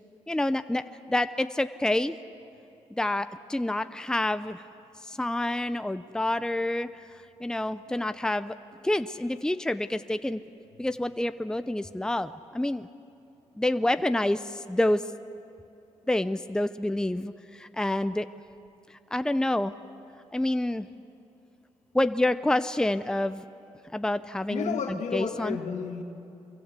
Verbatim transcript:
you know that, that it's okay that to not have son or daughter, you know, to not have kids in the future because they can, because what they are promoting is love. I mean, they weaponize those things, those belief, and I don't know. I mean, with your question of about You know having a what? You know gay what I son, believe?